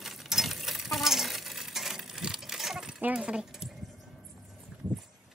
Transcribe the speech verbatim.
Ayan, sabay.